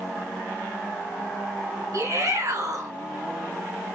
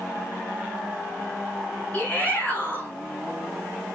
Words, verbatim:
Yeah!